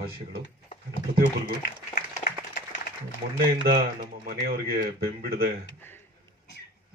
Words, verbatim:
ಭಾಷೆಗಳು ಪ್ರತಿಯೊಬ್ಬರಿಗೂ ಮೊನ್ನೆಯಿಂದ ನಮ್ಮ ಮನೆಯವರಿಗೆ ಬೆಂಬಿಡದೆ